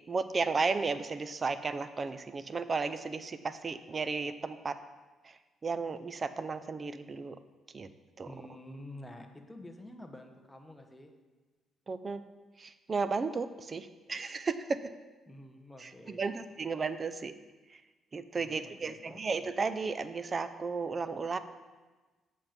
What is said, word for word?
mood yang lain ya bisa disesuaikanlah kondisinya, cuman kalau lagi sedih sih pasti nyari tempat yang bisa tenang sendiri dulu, gitu. Mmm, nah itu biasanya ngebantu kamu nggak sih? Mhm. Nggak bantu sih. Mhm, oke. Ngebantu sih ngebantu sih. Gitu, Mmm, jadi oke oke biasanya ya oke. itu tadi, eee, bisa aku ulang-ulang